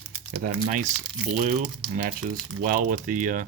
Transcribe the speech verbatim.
Got that nice blue, matches well with the uh,